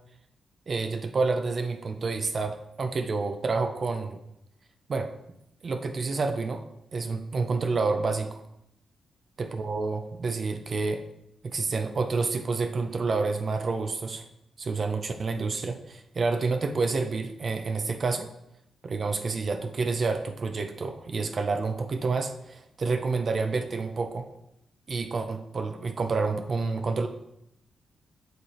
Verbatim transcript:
Eh, yo te puedo hablar desde mi punto de vista, aunque yo trabajo con, bueno, lo que tú dices Arduino es un, un controlador básico. Te puedo decir que existen otros tipos de controladores más robustos, se usan mucho en la industria. El Arduino te puede servir en, en este caso, pero digamos que si ya tú quieres llevar tu proyecto y escalarlo un poquito más, te recomendaría invertir un poco y, con- por- y comprar un, un control.